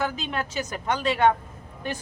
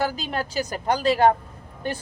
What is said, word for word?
सर्दी में अच्छे से फल देगा। तो इस